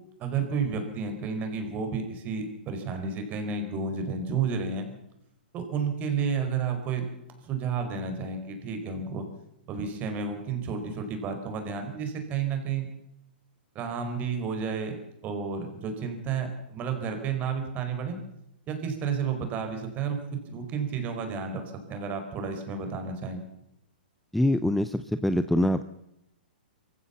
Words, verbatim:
अगर कोई व्यक्ति है, कहीं न कहीं वो भी इसी परेशानी से कहीं न कहीं गूँज रहे हैं, जूझ रहे हैं, तो उनके लिए अगर आप कोई सुझाव देना चाहें कि ठीक है, उनको भविष्य में वो किन छोटी-छोटी बातों का ध्यान रखें, जिससे कहीं न कहीं काम भी हो जाए और जो चिंता है मतलब घर पे ना भी बतानी पड़े, या किस तरह से वो बता भी सकते हैं? अगर कुछ वो किन चीज़ों का ध्यान रख सकते हैं, अगर आप थोड़ा इसमें बताना चाहें? जी, उन्हें सबसे पहले तो ना